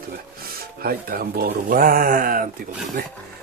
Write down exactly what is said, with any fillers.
はい、段ボールワーンということでね、